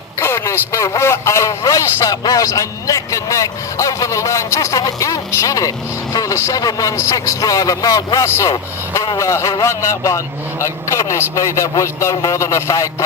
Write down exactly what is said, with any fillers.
Goodness me, what a race that was, a neck and neck over the line, just an inch in it for the seven one six driver, Mark Russell, who, uh, who won that one, and goodness me, there was no more than a fag.